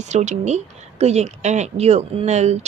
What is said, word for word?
sưu chừng ní cứ dừng ai dược nơi